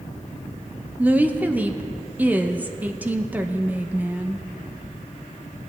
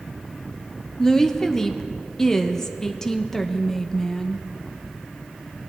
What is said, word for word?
Louis Philippe is eighteen thirty made man.